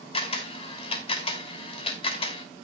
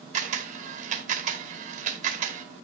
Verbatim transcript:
(no speech)